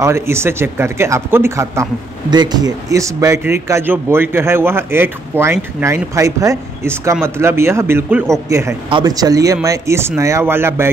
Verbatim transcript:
और इसे चेक करके आपको दिखाता हूँ। देखिए इस बैटरी का जो वोल्ट है वह आठ पॉइंट नौ पाँच है, इसका मतलब यह बिल्कुल ओके है। अब चलिए मैं इस नया वाला बैटरी